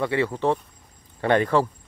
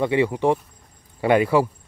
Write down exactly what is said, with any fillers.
là cái điều không tốt. Thằng này thì không.